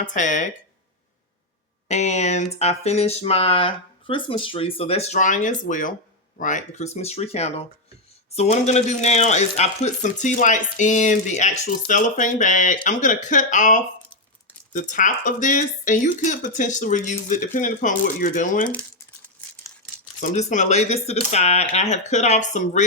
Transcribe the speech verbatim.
tag. And I finished my Christmas tree, so that's drying as well, right? The Christmas tree candle. So what I'm gonna do now is I put some tea lights in the actual cellophane bag. I'm gonna cut off the top of this, and you could potentially reuse it depending upon what you're doing. So I'm just gonna lay this to the side. I have cut off some red